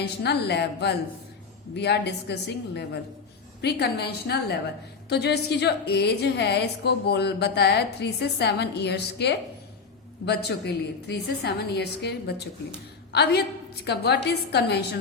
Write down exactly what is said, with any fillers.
Conventional level, we are discussing level, pre conventional level. तो जो इसकी जो एज है इसको बोल बताया थ्री से सेवन इयर्स के बच्चों के लिए, थ्री से सेवन इयर्स के बच्चों के लिए। अब ये व्हाट इज कन्वेंशनल